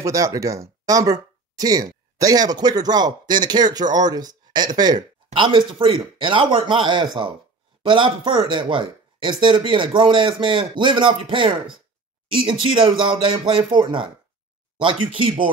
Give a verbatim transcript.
without their gun. Number ten, they have a quicker draw than the caricature artist at the fair. I'm Mister Freedom, and I work my ass off, but I prefer it that way. Instead of being a grown-ass man, living off your parents, eating Cheetos all day and playing Fortnite. Like you keyboard